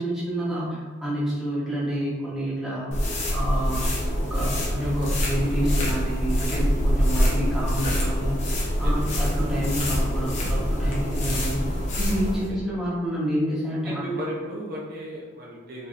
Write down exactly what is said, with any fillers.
చిన్న చిన్నగా ఆ నెక్స్ట్ ఇట్లాంటి కొన్ని ఇట్లా ఆహ్, ఒక అంటే ఒక రెమెడీస్ లాంటివి అంటే కొంచెం మైండ్‌ని కామ్ పెట్టుకోవడం. ఆహ్, కరెక్ట్ టైంకి పడుకోవడం, కరెక్ట్ టైంకి తినడం. ఈ చిన్న చిన్న మార్పులు నన్ను ఏం చేశాయంటే అంటే మీకు మరి ఆటోమేటిక్ ఇప్పుడు అంటే అంటే